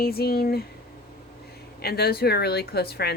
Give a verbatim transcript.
amazing. And those who are really close friends